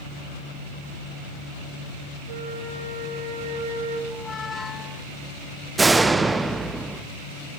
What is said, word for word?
(no speech)